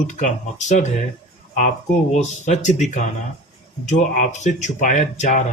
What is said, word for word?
का मकसद है आपको वो सच दिखाना जो आपसे छुपाया जा रहा है।